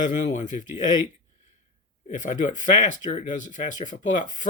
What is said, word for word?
one fifty-eight. If I do it faster, it does it faster. If I pull out